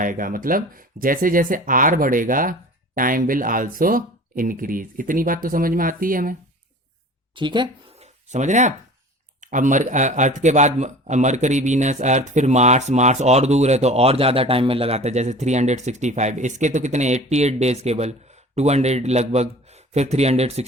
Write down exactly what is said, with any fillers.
आएगा, मतलब जैसे जैसे आर बढ़ेगा टाइम विल आल्सो इंक्रीज। इतनी बात तो समझ में आती है हमें, ठीक है, समझ रहे हैं आप। अब मर अर्थ के बाद मरकरी, वीनस, अर्थ, फिर मार्स। मार्स और दूर है तो और ज़्यादा टाइम में लगाता है, जैसे थ्री हंड्रेड सिक्सटी फाइव। इसके तो कितने अट्ठासी डेज केवल, टू हंड्रेड लगभग, फिर थ्री हंड्रेड